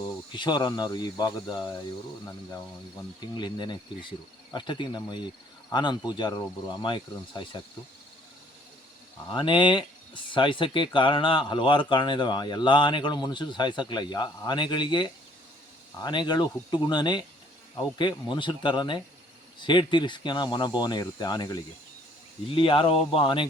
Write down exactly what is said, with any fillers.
ಕಿಶೋರ್ ಅನ್ನೋರು ಈ ಭಾಗದ ಇವರು ನನಗೆ ಒಂದು ತಿಂಗಳ ಹಿಂದೆನೇ ತಿಳಿಸಿರು. ಅಷ್ಟೊತ್ತಿಗೆ ನಮ್ಮ ಈ ಆನಂದ್ ಪೂಜಾರರು ಒಬ್ಬರು ಅಮಾಯಕರನ್ನು ಸಾಯಿಸಾಕ್ತು. ಆನೆ ಸಾಯಿಸೋಕ್ಕೆ ಕಾರಣ ಹಲವಾರು ಕಾರಣ ಇದ್ದಾವೆ. ಎಲ್ಲ ಆನೆಗಳು ಮನುಷ್ಯರು ಸಾಯಿಸೋಕ್ಕಲ್ಲ. ಯಾ ಆನೆಗಳಿಗೆ ಆನೆಗಳು ಹುಟ್ಟುಗುಣನೇ ಅವಕ್ಕೆ ಮನುಷ್ಯರ ಥರನೇ ಸೇಡ್ ತೀರಿಸ್ಕೊಳೋ ಮನೋಭಾವನೆ ಇರುತ್ತೆ ಆನೆಗಳಿಗೆ. ಇಲ್ಲಿ ಯಾರೋ ಒಬ್ಬ ಆನೆ